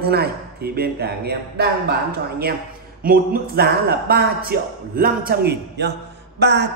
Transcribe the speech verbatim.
thế này thì bên cả anh em đang bán cho anh em một mức giá là ba triệu năm trăm nghìn nhá, ba